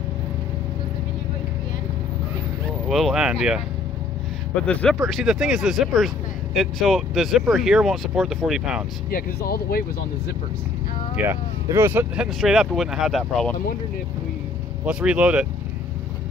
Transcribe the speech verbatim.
So is the video going to the end? A little end, yeah. But the zipper, see the thing is the zippers, it, so the zipper here won't support the forty pounds. Yeah, because all the weight was on the zippers. Oh. Yeah. If it was hitting straight up, it wouldn't have had that problem. I'm wondering if we... Let's reload it.